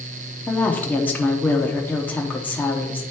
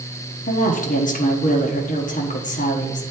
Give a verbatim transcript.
I laughed against my will at her ill tempered sallies.